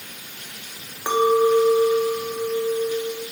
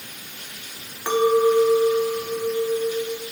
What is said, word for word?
(no speech)